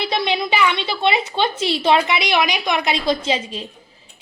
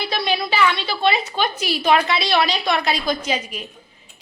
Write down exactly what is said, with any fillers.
এই তো মেনুটা আমি তো করে করছি, তরকারি অনেক তরকারি করছি আজকে।